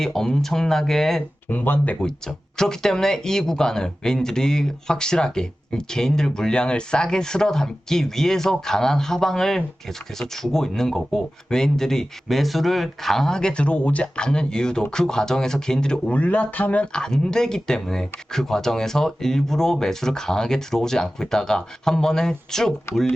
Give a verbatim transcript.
엄청나게 동반되고 있죠. 그렇기 때문에 이 구간을 외인들이 확실하게 개인들 물량을 싸게 쓸어 담기 위해서 강한 하방을 계속해서 주고 있는 거고, 외인들이 매수를 강하게 들어오지 않는 이유도 그 과정에서 개인들이 올라타면 안 되기 때문에 그 과정에서 일부러 매수를 강하게 들어오지 않고 있다가 한 번에 쭉 올리